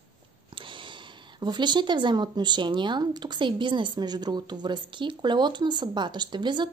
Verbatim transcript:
В личните взаимоотношения, тук са и бизнес, между другото, връзки, колелото на съдбата ще влизат